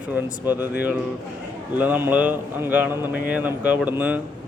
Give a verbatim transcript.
insurance പദ്ധതികളിൽ നമ്മൾ അംഗമാണെന്നുണ്ടെങ്കിൽ നമുക്ക് അവിടുന്ന്